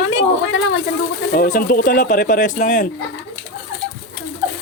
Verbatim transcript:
Mami, dukutan lang. Isang dukutan lang. Oh, isang dukutan lang. Pare-pares lang yan.